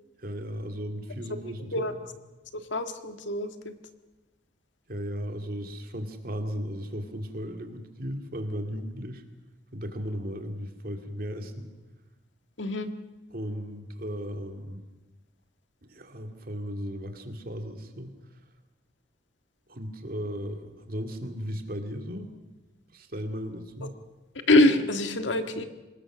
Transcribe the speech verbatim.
Ja, ja, also mit vier Das so habe ich großen Teams. gehört, dass es so Fastfood sowas gibt. Ja, ja, also es- ich fand es Wahnsinn. Also es war für uns voll der gute Deal, vor allem wir waren jugendlich. Und da kann man nochmal irgendwie voll viel mehr essen. Mhm. Und ähm, ja, vor allem wenn so eine Wachstumsphase ist. So. Und äh, ansonsten, wie ist es bei dir so? Was ist deine Meinung dazu? Also ich finde euer Klima